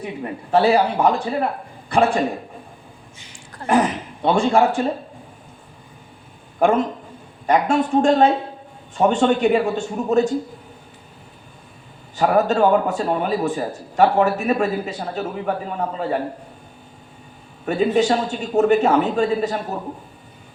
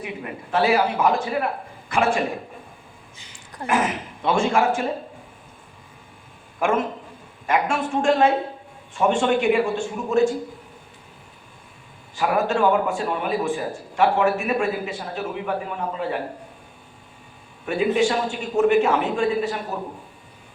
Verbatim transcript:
Treatment. তাহলে আমি ভালো ছেলে না খারাপ ছেলে? অবশ্যই খারাপ ছেলে, কারণ একদম স্টুডেন্ট লাইফ, সবে সবে কেরিয়ার করতে শুরু করেছি, সারা রাত ধরে বাবার পাশে নর্মালি বসে আছি। তারপরের দিনে প্রেজেন্টেশন আছে, রবিবার দিন মানে আপনারা জানেন প্রেজেন্টেশন হচ্ছে কি করবে কি, আমি প্রেজেন্টেশন করবো।